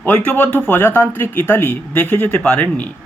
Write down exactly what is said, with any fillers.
ঐক্যবদ্ধ প্রজাতান্ত্রিক ইতালি দেখে যেতে পারেননি।